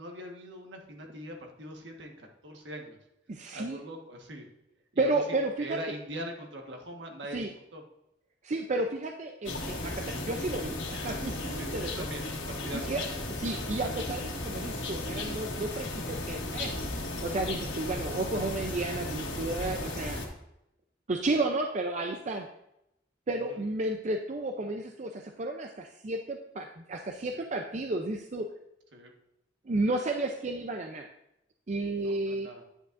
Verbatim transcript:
no había habido una final que llegue a partido siete en catorce años. Sí. Algo loco así. Y pero, pero fíjate. Era Indiana contra Oklahoma, nadie sí. disputó. Sí, pero fíjate, en, en, yo sí lo vi. Sí, y a pesar de que me dijo, eran dos, dos equipos que, eh, o sea, dices tú, bueno, Oklahoma, Indiana, o sea, pues chido, ¿no? Pero ahí están. Pero me entretuvo, como dices tú, o sea, se fueron hasta siete, hasta siete partidos, dices tú. Sí. No sabías quién iba a ganar. Y, no,